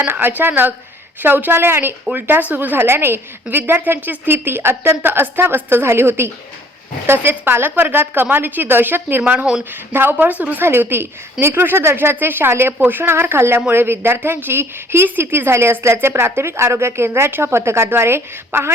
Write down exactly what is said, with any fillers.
अचानक शौचालय आणि उलट्या सुरू झाल्याने विद्यार्थ्यांची स्थिती अत्यंत अस्ताव्यस्त झाली होती। तसेच पालक वर्गात कमालीची दहशत निर्माण होऊन धावपळ सुरू झाली होती। निकृष्ट दर्जाचे शालेय पोषण आहार खाल्ल्यामुळे विद्यार्थ्यांची ही स्थिती झाली असल्याचे प्राथमिक आरोग्य केंद्राच्या पथकाद्वारे पाहणी